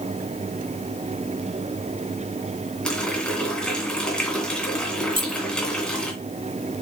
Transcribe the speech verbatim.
(no speech)